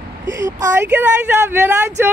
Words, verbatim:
Arkadaşlar Berat çok